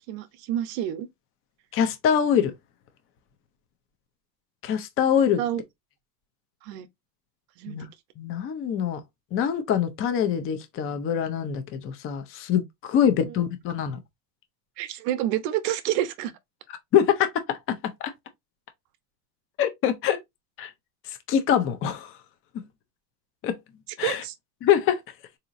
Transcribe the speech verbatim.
ひま、ひまし油。キャスターオイル。キャスターオイルってはい。初めて聞いた。何の、なんかの種でできた油なんだけどさ、すっごいベトベトなの。なんかベトベト好きですか？好きかも。